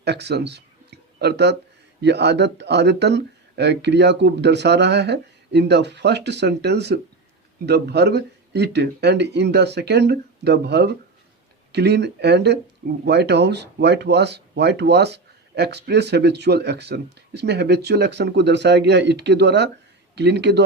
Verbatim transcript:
Actions, अर्थात यह आदत आदतन क्रिया को दर्शा रहा है। In the first sentence the verb eat and in the second the verb clean and white house white wash white wash express habitual action. इसमें हैबिचुअल एक्शन को दर्शाया गया ईट के द्वारा, क्लीन के द्वारा